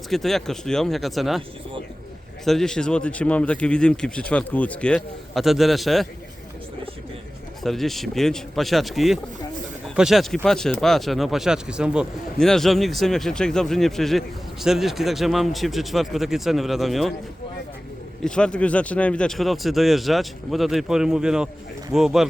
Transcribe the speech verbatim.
To jak kosztują? Jaka cena? czterdzieści złotych. Dzisiaj mamy takie widymki przy czwartku łódzkie. A te deresze? czterdzieści pięć. Pasiaczki? Pasiaczki, patrzę, patrzę, no pasiaczki są, bo nie na żołniki są, jak się człowiek dobrze nie przyjrzy. czterdzieści, także mamy dzisiaj przy czwartku takie ceny w Radomiu. I czwartek już zaczynają widać hodowcy dojeżdżać, bo do tej pory mówię, no było bardzo